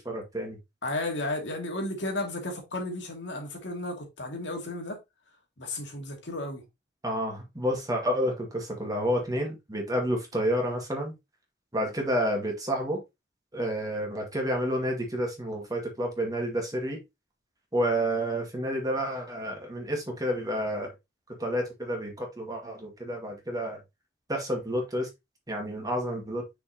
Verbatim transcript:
اتفرج تاني. عادي عادي يعني، قول لي كده نبذه كده فكرني بيه، عشان انا أنا فاكر ان انا كنت عاجبني قوي الفيلم ده، بس مش متذكره قوي. اه بص هقول لك القصة كلها. هو اتنين بيتقابلوا في طيارة مثلا، بعد كده بيتصاحبوا. آه بعد كده بيعملوا نادي كده اسمه فايت كلاب. النادي ده سري، وفي النادي ده بقى من اسمه كده بيبقى قتالات وكده، بيقاتلوا بعض وكده. بعد كده تحصل بلوت تويست، يعني من أعظم البلوت